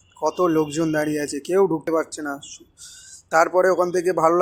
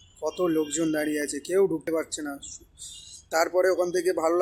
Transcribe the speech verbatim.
কত লোকজন দাঁড়িয়ে আছে, কেউ ঢুকতে পারছে না। তারপরে ওখান থেকে ভালো